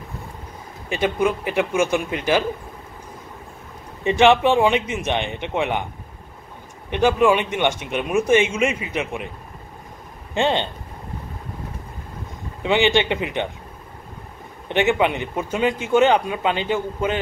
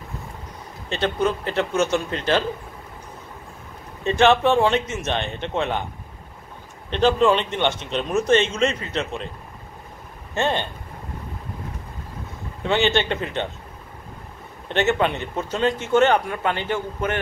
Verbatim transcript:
এটা পুরো এটা পুরাতন ফিল্টার, এটা আপনার অনেক দিন যায়, এটা কয়লা, এটা আপনার অনেক দিন লাস্টিং করে, মূলত এইগুলোই ফিল্টার করে। হ্যাঁ, এবং এটা একটা ফিল্টার, এটাকে পানি দিয়ে প্রথমে কি করে আপনার পানিটা উপরে